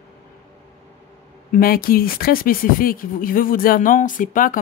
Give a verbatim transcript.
mais qui est très spécifique. Il veut vous dire non, c'est pas comme